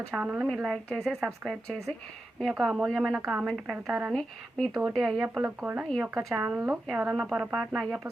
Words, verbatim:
ఛానల్ని మీరు లైక్ చేసి సబ్స్క్రైబ్ చేసి మీ యొక్క అమూల్యమైన కామెంట్ పెడతారని, మీ తోటి అయ్యప్పలకు కూడా ఈ యొక్క ఛానల్లో ఎవరన్నా పొరపాటున అయ్యప్ప